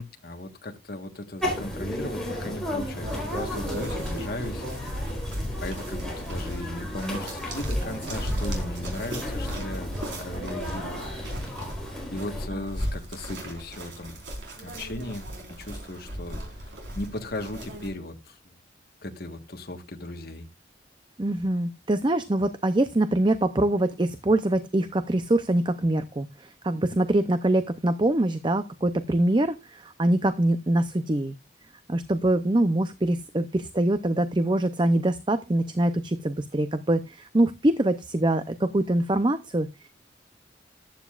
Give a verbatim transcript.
А вот как-то вот это законтролировать пока не получается. Просто все обижаюсь. А это как будто даже и не по-мужски до конца, что ли, мне не нравится, что я реагирую. И вот как-то сыплюсь в этом общении и чувствую, что не подхожу теперь вот к этой вот тусовке друзей. Мгм. Ты знаешь, ну вот, а если, например, попробовать использовать их как ресурс, а не как мерку? Как бы смотреть на коллег как на помощь, да, какой-то пример, а не как не- на судей. А Чтобы, ну, мозг перес- э, перестает тогда тревожиться о недостатке, начинает учиться быстрее, как бы, ну, впитывать в себя э, какую-то информацию